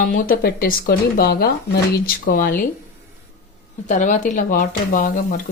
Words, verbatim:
మూత పెట్టేసుకొని బాగా మరిగించుకోవాలి. తర్వాత ఇలా వాటర్ బాగా మరుగు